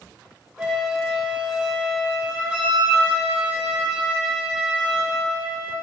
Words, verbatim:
(no speech)